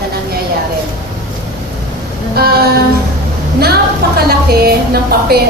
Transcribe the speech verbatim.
nangyayari. Uh, napakalaki ng papel